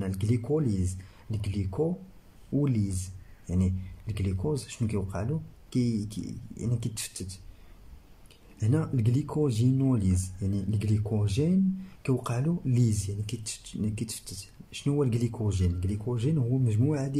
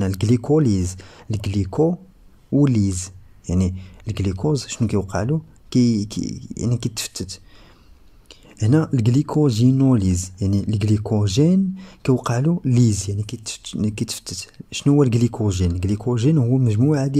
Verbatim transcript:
الجليكوليز الجليكوليز يعني الجليكوز شنو كيوقع له كي, كي يعني كيتفتت. هنا الجليكوجينوليز يعني الجليكوجين كيوقع له ليز يعني كيتفتت. شنو هو الجليكوجين؟ الجليكوجين هو مجموعه ديال